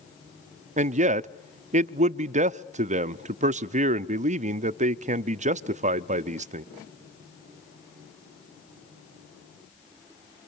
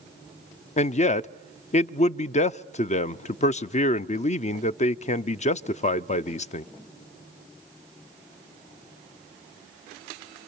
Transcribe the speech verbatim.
And yet it would be death to them to persevere in believing that they can be justified by these things.